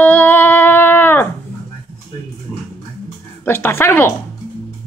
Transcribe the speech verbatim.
¡Está enfermo!